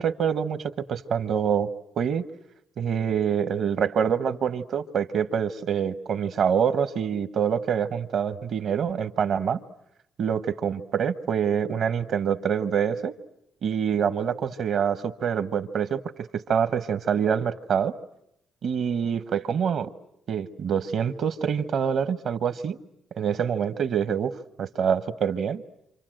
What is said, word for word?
Recuerdo mucho que, pues, cuando fui, eh, el recuerdo más bonito fue que, pues, eh, con mis ahorros y todo lo que había juntado en dinero en Panamá, lo que compré fue una Nintendo tres D S y, digamos, la conseguí a súper buen precio porque es que estaba recién salida al mercado y fue como eh, doscientos treinta dólares, algo así, en ese momento y yo dije, uff, está súper bien.